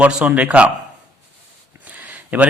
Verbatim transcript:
স্পর্শন রেখা। এবারে